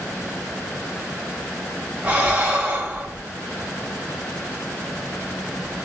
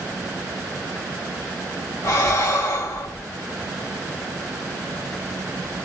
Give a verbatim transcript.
(no speech)